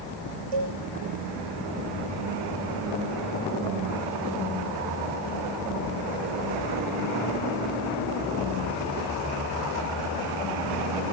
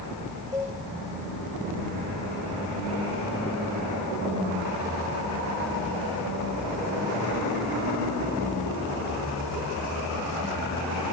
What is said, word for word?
(no speech)